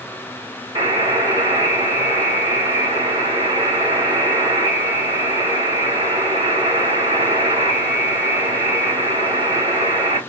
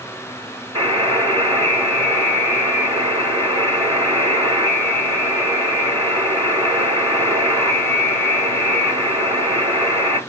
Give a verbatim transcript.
(no speech)